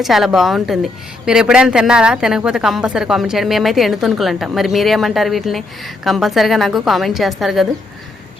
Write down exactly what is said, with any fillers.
చాలా బాగుంటుంది. మీరు ఎప్పుడైనా తిన్నారా? తినకపోతే కంపల్సరీ కామెంట్ చేయండి. మేమైతే ఎండు తుణుకులు అంటాం, మరి మీరేమంటారు? వీటిని కంపల్సరీగా నాకు కామెంట్ చేస్తారు కదా.